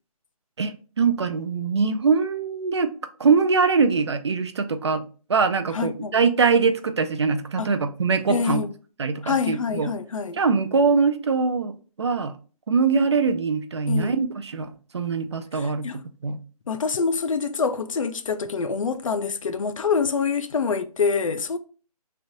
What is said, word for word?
え、なんか日本で、か小麦アレルギーがいる人とかは、なんかこう、はいはい。代替で作ったりするじゃないすか。例えあ、ば米ええ。粉パンを作ったりとかっていうはいはいと、はいはい。じゃあ向こうの人は、小麦アレルギーの人はいないのうん。かしら？そんなにパスタがあるっていや、ことは。私もそれ実はこっちに来た時に思ったんですけども、多分そういう人もいて、そ